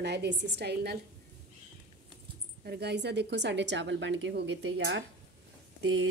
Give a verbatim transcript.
है देसी स्टाइल नाल। और गाइस आ देखो साडे चावल बन के हो गए तैयार। ते